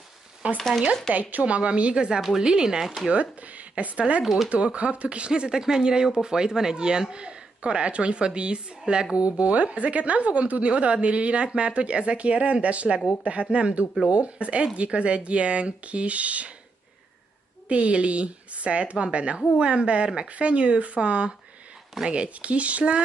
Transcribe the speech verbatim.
Aztán jött egy csomag, ami igazából Lilinek jött, ezt a Legótól kaptuk, és nézzétek, mennyire jó pofa, itt van egy ilyen karácsonyfa dísz Legóból. Ezeket nem fogom tudni odaadni Lilinek, mert hogy ezek ilyen rendes Legók, tehát nem dupló. Az egyik az egy ilyen kis téli szett, van benne hóember, meg fenyőfa, meg egy kislány.